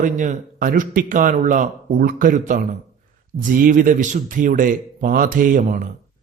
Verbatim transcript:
അറിഞ്ഞ് അനുഷ്ഠിക്കാനുള്ള ഉൾക്കരുത്താണ് ജീവിത വിശുദ്ധിയുടെ പാഥേയമാണ്.